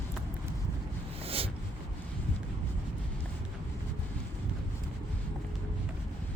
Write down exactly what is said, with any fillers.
(no speech)